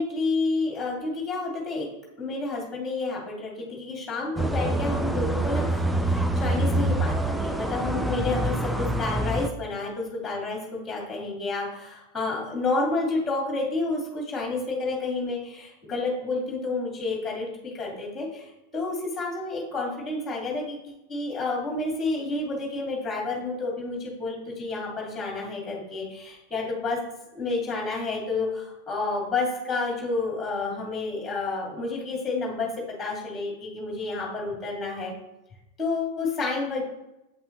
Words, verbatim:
Definitely अ, क्योंकि क्या होता था, एक मेरे हस्बैंड ने ये हैबिट रखी थी कि शाम को बैठ के हम दोनों को ना चाइनीज़ में ही बात करनी है। मतलब हम मेरे अगर सपोज़ दाल राइस बना है तो उसको दाल राइस को क्या कहेंगे आप? अ, नॉर्मल जो टॉक रहती है उसको चाइनीज़ में करें, कहीं मैं गलत बोलती हूँ तो वो मुझे करेक्ट भी करते थे। तो उस हिसाब से मुझे एक कॉन्फिडेंस आ गया था कि कि अ, वो मेरे से यही बोलते कि मैं ड्राइवर हूँ तो अभी मुझे बोल तुझे यहाँ पर जाना है करके, या तो बस में जाना है तो अ, बस का जो अ, हमें अ, मुझे कैसे नंबर से पता चले कि, कि मुझे यहाँ पर उतरना है। तो साइन